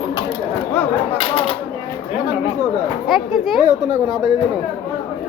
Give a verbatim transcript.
এক কেজি আধা কেজি